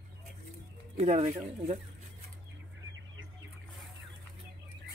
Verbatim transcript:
इधर देखो इधर